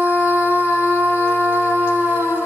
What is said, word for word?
(no speech)